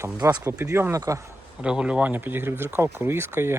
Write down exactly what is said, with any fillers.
Там два склопідйомника, регулювання, підігрів дзеркал, круїзка є.